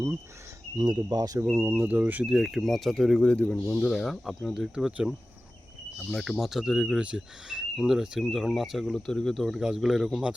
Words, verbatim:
বাঁশ এবং অন্যদের রশি দিয়ে একটি মাচা তৈরি করে দেবেন। বন্ধুরা আপনারা দেখতে পাচ্ছেন আমরা একটা মাচা তৈরি করেছি। বন্ধুরা সিম যখন মাচাগুলো তৈরি করি তখন গাছগুলো এরকম